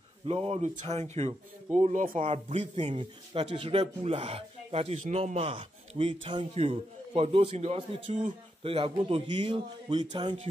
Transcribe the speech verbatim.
Lord, we thank you, oh Lord, for our breathing that is regular, that is normal. We thank you. For those in the hospital that are going to heal, we thank you.